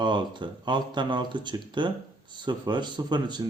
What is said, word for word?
altı. alttan altı çıktı. sıfır. sıfırın içinde